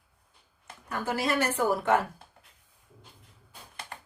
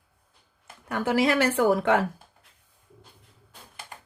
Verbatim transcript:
ทำตัวนี้ให้เป็นศูนย์ก่อน